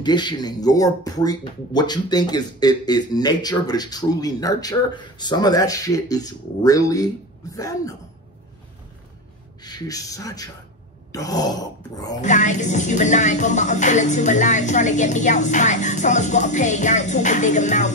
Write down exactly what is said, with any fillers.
conditioning, your pre, what you think is, is, is nature, but it's truly nurture, some of that shit is really venom. She's such a dog, bro. Like, this is human nine, but I'm feeling too alive, trying to get me outside. Someone's gotta pay, I ain't talking big amount.